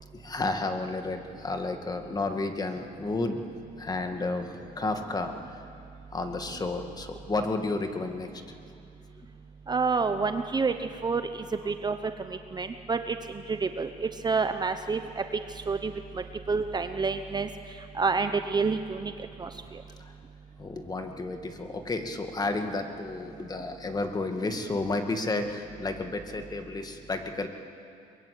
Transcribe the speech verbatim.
I have only read uh, like uh, Norwegian Wood and uh, Kafka on the shore. So, what would you recommend next? Uh, one Q eighty-four is a bit of a commitment, but it's incredible. It's a massive, epic story with multiple timelines uh, and a really unique atmosphere. Oh, one Q eighty-four. Okay, so adding that to the ever growing list. So, my bedside, like a bedside table, is practical